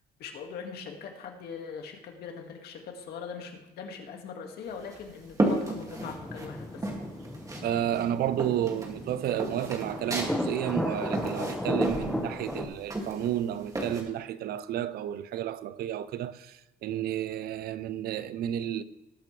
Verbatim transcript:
مش موضوع ان الشركات حد شركه كبيره تمتلك الشركات الصغيره، ده مش ده مش الازمه الرئيسيه، ولكن ان الضغط مع المكالمات بس. آه، انا برضو متوافق موافق مع كلامك جزئيا، ولكن لو هنتكلم من ناحيه ال- القانون، او نتكلم من ناحيه الاخلاق او الحاجه الاخلاقيه او كده، ان من من ال